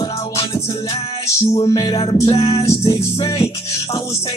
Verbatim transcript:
but I wanted to last. You were made out of plastic, fake. I was taking